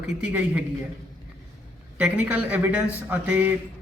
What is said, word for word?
ਕੀਤੀ ਗਈ ਹੈਗੀ ਹੈ। ਟੈਕਨੀਕਲ ਐਵੀਡੈਂਸ ਅਤੇ